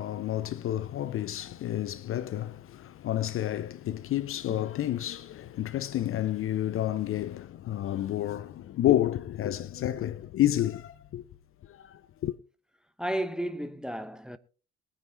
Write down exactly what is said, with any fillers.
Uh, multiple hobbies is better. Honestly, it, it keeps uh, things interesting and you don't get uh, bored, bored as exactly easily. I agreed with that.